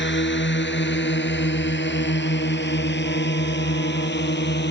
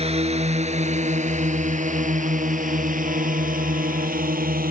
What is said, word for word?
(no speech)